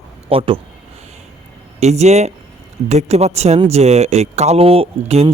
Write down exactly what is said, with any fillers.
Auto. এই যে দেখতে পাচ্ছেন যে এই কালো গেঞ্জি